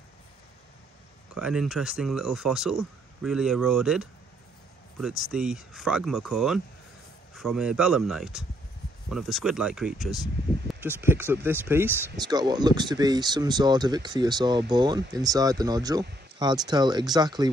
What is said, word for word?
Quite an interesting little fossil, really eroded, but it's the phragmocone from a belemnite, one of the squid-like creatures. Just picked up this piece. It's got what looks to be some sort of ichthyosaur bone inside the nodule. Hard to tell exactly